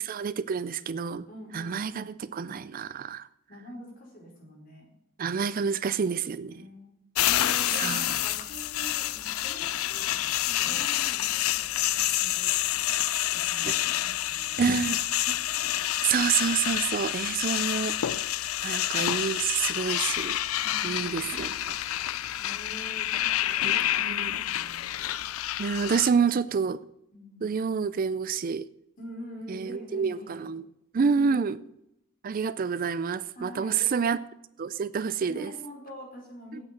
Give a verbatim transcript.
さは出てくるんですけど、名前が出てこないな。名前難しいですもんね。名前が難しいんですよね。そうそうそうそう、映像もなんかいいし、すごいし、いいですよ。いや、私もちょっとウヨウ弁護士、えー、見てみようかな。うんうん。ありがとうございます。またおすすめあったらちょっと教えてほしいです。